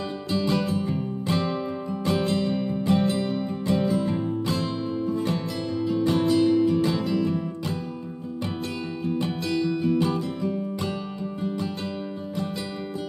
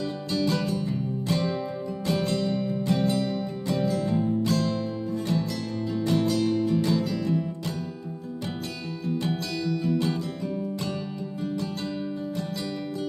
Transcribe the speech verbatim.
(no speech)